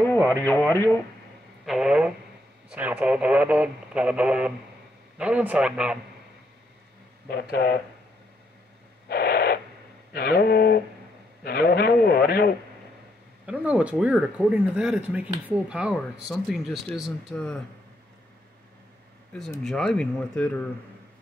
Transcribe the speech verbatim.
Oh, audio, audio. Hello? Sample, Golden, Golden. No inside man. But, uh... hello? Hello, hello, audio. I don't know, it's weird. According to that, it's making full power. Something just isn't, uh... isn't jiving with it, or...